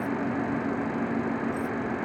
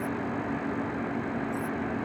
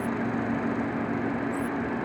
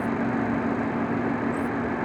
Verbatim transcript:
(no speech)